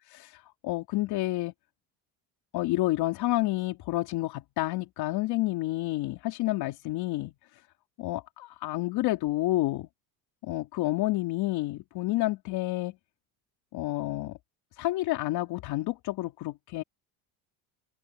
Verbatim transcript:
어 근데 어 "이러이러한 상황이 벌어진 것 같다." 하니까 선생님이 하시는 말씀이 어 안 그래도 어 그 어머님이 본인한테 어 상의를 안 하고 단독적으로 그렇게